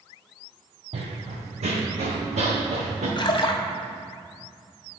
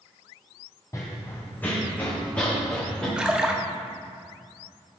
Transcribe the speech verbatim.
(no speech)